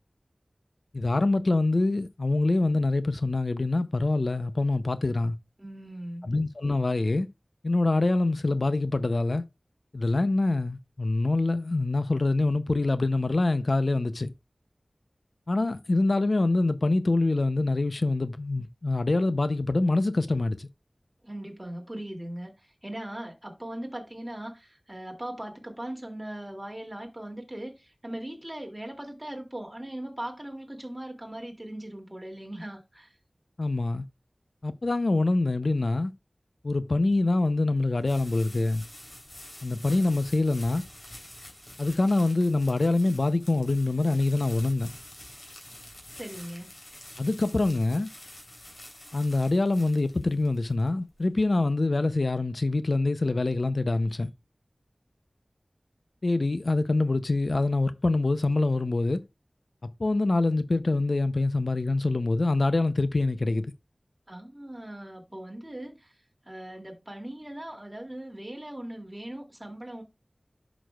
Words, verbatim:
இது ஆரம்பத்தில வந்து அவங்களே வந்து நெறைய பேர் சொன்னாங்க. எப்படின்னா, "பரவால்ல, அப்பா, அம்மா பார்த்துக்கிறான்." ம். அப்படின்னு சொன்ன வாயி, என்னோட அடையாளம் சில பாதிக்கப்பட்டதால, "இதெல்லாம் என்ன? ஒண்ணும் இல்ல. என்ன சொல்றதுன்னே ஒண்ணும் புரியல." அப்படின்ற மாரிலாம் என் காதுலயே வந்துச்சு. ஆனா, இருந்தாலுமே வந்து இந்த பணி தோல்வியில வந்து நெறைய விஷயம் வந்து ம் அடையாளம் பாதிக்கப்பட்டது. மனசு கஷ்டமாயிடுச்சு. கண்டிப்பாங்க. புரியுதுங்க. ஏன்னா, அப்ப வந்து பார்த்தீங்கன்னா, அ அப்பாவ பார்த்துக்கப்பான்னு சொன்ன வாயெல்லாம், இப்ப வந்துட்டு நம்ம வீட்ல வேல பார்த்துட்டு தான் இருப்போம். ஆனா, என்னமோ பார்க்குறவங்களுக்கு சும்மா இருக்க மாரி தெரிஞ்சிரும் போல இல்லைங்களா? ஆமா. அப்பதாங்க உணர்ந்தேன். எப்படின்னா, ஒரு பணி தான் வந்து நம்மளுக்கு அடையாளம் போல இருக்கு. அந்த பணி நம்ம செய்யலன்னா, அதுக்கான வந்து நம்ம அடையாளமே பாதிக்கும் அப்படின்ற மாரி அன்னைக்கு தான் நான் உணர்ந்தேன். சரிங்க. அதுக்கப்புறங்க அந்த அடையாளம் வந்து எப்ப திரும்பி வந்துச்சுன்னா, திருப்பியும் நான் வந்து வேலை செய்ய ஆரம்பிச்சு, வீட்ல இருந்தே சில வேலைகள்லாம் தேட ஆரம்பிச்சேன். தேடி அத கண்டுபிடிச்சு, அத நான் ஒர்க் பண்ணும்போது, சம்பளம் வரும்போது, அப்போ வந்து நான்கு, ஐந்து பேர்ட்ட வந்து என் பையன் சம்பாரிக்கிறான்னு சொல்லும்போது, அந்த அடையாளம் திருப்பி எனக்கு கிடைக்குது. ஆ அப்போ வந்து அ இந்த பணியில தான் அதாவது வேலை ஒண்ணு வேணும், சம்பளம்